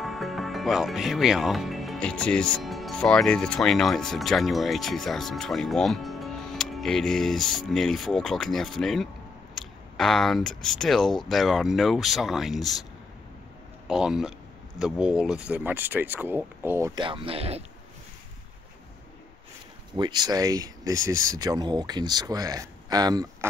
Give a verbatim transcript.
Well, here we are. It is Friday the twenty-ninth of January two thousand twenty-one. It is nearly four o'clock in the afternoon, and still there are no signs on the wall of the Magistrates' Court or down there which say this is Sir John Hawkins Square. Um,